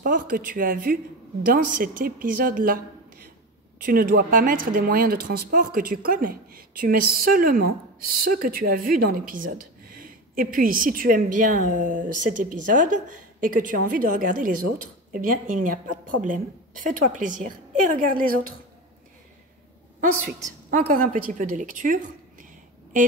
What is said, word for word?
transport que tu as vu dans cet épisode-là. Tu ne dois pas mettre des moyens de transport que tu connais. Tu mets seulement ceux que tu as vus dans l'épisode. Et puis, si tu aimes bien euh, cet épisode et que tu as envie de regarder les autres, eh bien, il n'y a pas de problème. Fais-toi plaisir et regarde les autres. Ensuite, encore un petit peu de lecture.